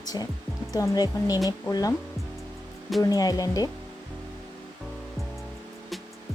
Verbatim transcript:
আচ্ছা, তো আমরা এখন নেমে পড়লাম ব্রুনি আইল্যান্ডে।